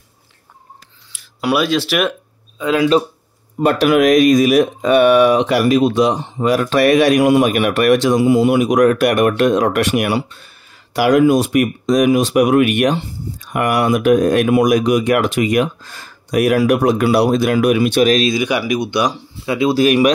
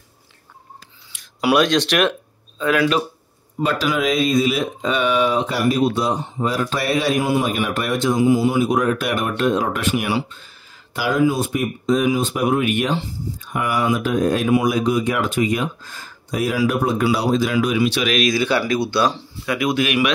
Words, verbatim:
നമ്മൾ ജസ്റ്റ് രണ്ട് ബട്ടൺ ഒരേ രീതിയിൽ കറണ്ടി കുത്തുക. വേറെ ട്രേ കാര്യങ്ങളൊന്നും വയ്ക്കണ്ട. ട്രേ വെച്ച് നമുക്ക് മൂന്ന് മണിക്കൂറായിട്ട് ഇടവിട്ട് റൊട്ടേഷൻ ചെയ്യണം. താഴെ ഒരു ന്യൂസ് പേപ്പർ ന്യൂസ് പേപ്പർ വിരിക്കുക. എന്നിട്ട് അതിൻ്റെ മുകളിൽ എഗ്ഗ് വയ്ക്കുക, അടച്ചു വയ്ക്കുക. ഈ രണ്ട് പ്ലഗ് ഉണ്ടാവും. ഇത് രണ്ടും ഒരുമിച്ച് ഒരേ രീതിയിൽ കറണ്ടി കുത്തുക. കറണ്ടി കുത്തി കഴിയുമ്പോൾ